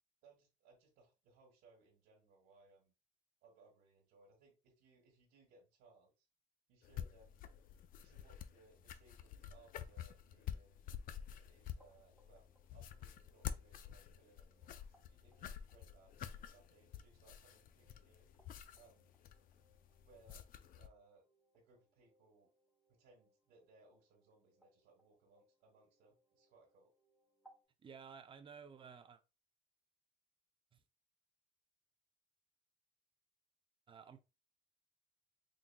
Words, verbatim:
I just, I just the, the whole show in general, I um, I've, I've really enjoyed. I think if you if you do get the chance, you should um, you should watch the, the season after the is uh, well, after the story with uh, if you read about it, they introduced like something sixteen, um, where uh, a group of people pretend that they're also zombies and they just like walk amongst amongst them. It's quite cool. Yeah, I, I know. Uh, I, uh, I'm